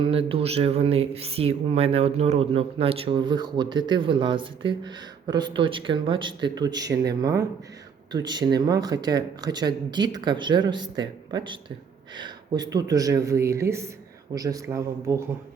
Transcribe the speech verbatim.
Не дуже вони всі у мене однородно почали виходити, вилазити росточки. Бачите, тут ще нема, тут ще нема, хоча, хоча дітка вже росте. Бачите? Ось тут уже виліз, уже, слава Богу.